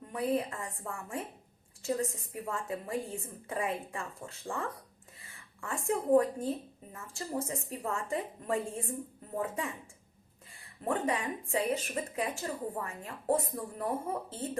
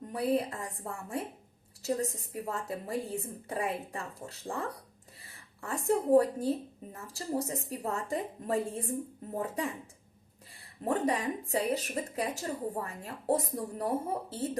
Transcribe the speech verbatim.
ми з вами вчилися співати мелізм, трель та форшлаг, а сьогодні навчимося співати мелізм мордент. Мордент – це є швидке чергування основного і